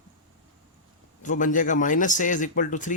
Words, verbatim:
तो बन जाएगा minus A is equal to three